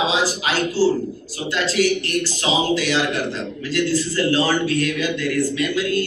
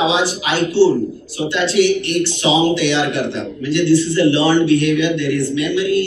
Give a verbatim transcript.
आवाज ऐकून स्वतःचे एक सॉन्ग तयार करतात. म्हणजे this is a learned behaviour. There is memory.